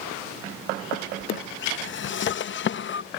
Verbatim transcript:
(no speech)